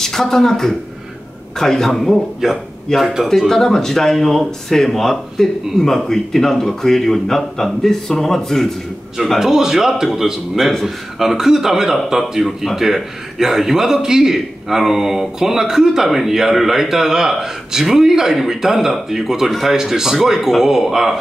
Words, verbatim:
仕方なく怪談をやってたら、まあ時代のせいもあってうまくいってなんとか食えるようになったんで、そのままずるずる当時はってことですもんね。あの食うためだったっていうのを聞いて、はい、いや今時あのこんな食うためにやるライターが自分以外にもいたんだっていうことに対してすごいこうあ